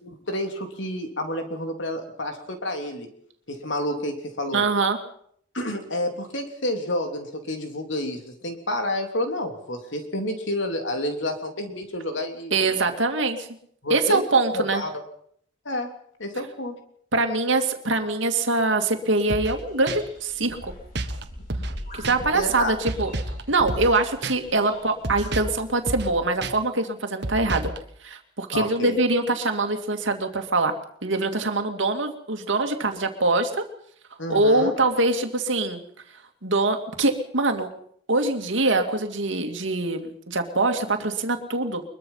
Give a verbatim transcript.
o trecho que a mulher perguntou pra ela, acho que foi pra ele, esse maluco aí que você falou. Aham. Uhum. É, por que que você joga, não sei o que, divulga isso? Você tem que parar. Ele falou, não, vocês permitiram, a legislação permite eu jogar isso. Exatamente. Vocês esse é o ponto, né? É, esse é o ponto. Pra mim, essa, pra mim, essa C P I aí é um grande circo. Porque isso é uma palhaçada, é. tipo... Não, eu acho que ela, a intenção pode ser boa, mas a forma que eles estão fazendo tá errada. Porque okay. eles não deveriam estar tá chamando o influenciador pra falar. Eles deveriam estar tá chamando dono, os donos de casa de aposta. Uhum. Ou talvez, tipo assim... Do... Porque, mano, hoje em dia, a coisa de, de, de aposta patrocina tudo.